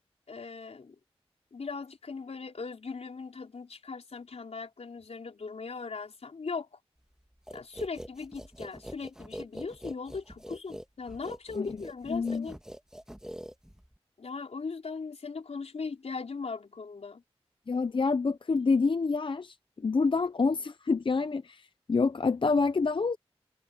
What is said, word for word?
Eee, birazcık, hani, böyle, özgürlüğümün tadını çıkarsam, kendi ayaklarımın üzerinde durmayı öğrensem, yok. Ya, sürekli bir git gel, sürekli bir şey. Biliyorsun yol da çok uzun. Ya, ne yapacağımı bilmiyorum. Biraz, hani Ya, o yüzden seninle konuşmaya ihtiyacım var bu konuda. Ya, Diyarbakır dediğin yer buradan on saat yani. Yok, hatta belki daha uz